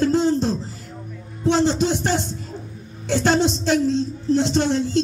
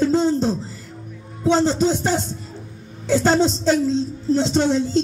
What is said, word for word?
el mundo. Cuando tú estás, estamos en nuestro delito.